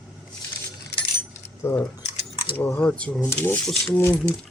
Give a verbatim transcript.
Так, вага цього блоку самого